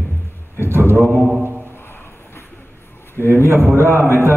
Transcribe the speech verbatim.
este dromo, que de mi aforada me está